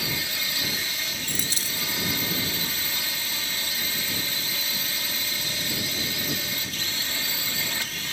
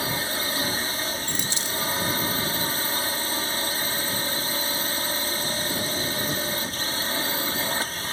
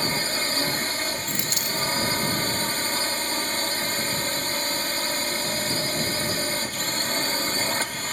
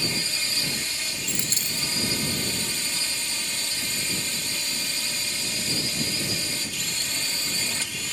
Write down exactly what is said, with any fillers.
(no speech)